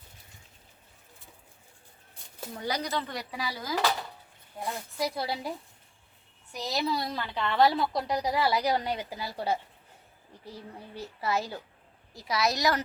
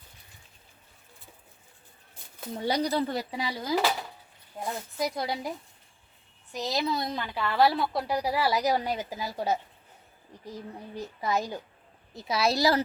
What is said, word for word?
ముల్లంగి దుంప విత్తనాలు ఎలా వచ్చాయి చూడండి. సేమ్ మనకు ఆవాల మొక్క ఉంటుంది కదా, అలాగే ఉన్నాయి విత్తనాలు కూడా. ఇవి కాయలు ఈ కాయల్లో